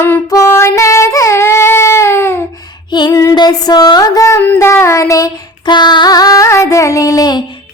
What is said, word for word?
போனது இந்த சோகம்தானே காதலிலே